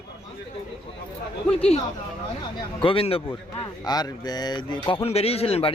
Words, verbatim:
গোবিন্দপুর। আর কখন বেরিয়েছিলেন বাড়ি?